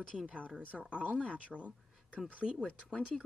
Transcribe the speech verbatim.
protein powders are all natural, complete with twenty